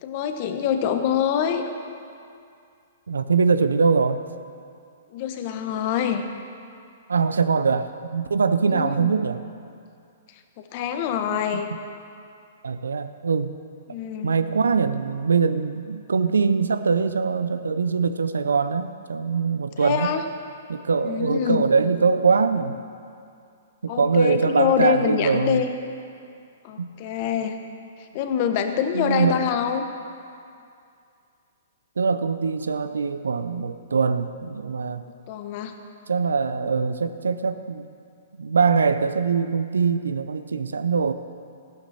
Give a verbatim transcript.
Tôi mới chuyển vô chỗ mới. À, thế bây giờ chuẩn bị đâu rồi? Vô Sài Gòn rồi. À, học Sài Gòn rồi à? Thế vào từ khi nào không biết nhỉ? Một tháng rồi. À thế à? Ừ. Ừ. May quá nhỉ. Bây giờ công ty sắp tới cho cho tớ đi du lịch trong Sài Gòn đấy, trong một tuần đấy. Thì cậu ừ. cậu ở đấy thì tốt quá mà. Thì ok, có người cứ vô đi, mình dẫn đi. Ok. Nhưng mà bạn tính vô đây bao lâu? Tức là công ty cho đi khoảng một tuần, nhưng mà tuần à? Chắc là ừ, chắc chắc chắc ba ngày tớ sẽ đi công ty thì nó có lịch trình sẵn rồi.